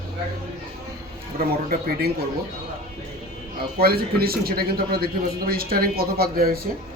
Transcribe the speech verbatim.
আমরা মোটরটা ফিটিং করব। কোয়ালিটি ফিনিশিং সেটা কিন্তু আপনারা দেখতে পাচ্ছেন। তবে স্টারিং কত পাক দেওয়া হয়েছে